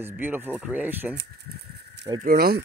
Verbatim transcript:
This beautiful creation, right, Bruno?